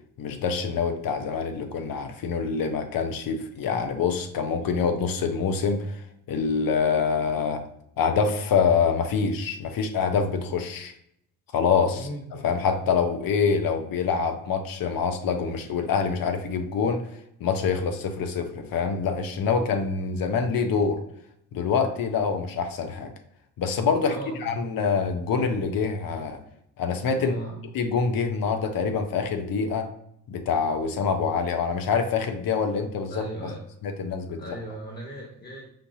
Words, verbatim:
مش ده الشناوي بتاع زمان اللي كنا عارفينه، اللي ما كانش في- يعني بص كان ممكن يقعد نص الموسم ال- اهداف، آه، مفيش مفيش اهداف بتخش. خلاص مم. فاهم، حتى لو ايه لو بيلعب ماتش معصلج ومش والاهلي مش عارف يجيب جون، الماتش هيخلص صفر صفر. فاهم، لا الشناوي كان زمان ليه دور. دلوقتي لا، هو مش احسن حاجة. بس برضه احكي لي اه. عن الجون اللي جه. انا سمعت ان اه. في جون جه النهارده تقريبا في اخر دقيقة بتاع وسام ابو علي، وانا مش عارف في اخر دقيقة ولا امتى بالظبط، بس ايوه. سمعت الناس بتزعق. ايوه وانا جاي جاي